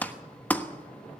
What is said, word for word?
(no speech)